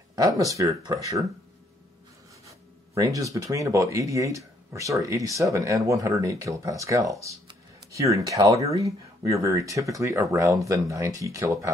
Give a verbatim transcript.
Atmospheric pressure ranges between about eighty-eight, or sorry, eighty-seven and one hundred eight kilopascals. Here in Calgary, we are very typically around the ninety kilopascals.